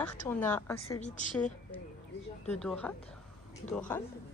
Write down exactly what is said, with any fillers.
On a un ceviche de dorade. dorade.